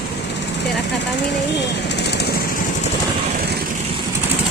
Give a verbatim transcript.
तेरा खत्म ही नहीं हुआ।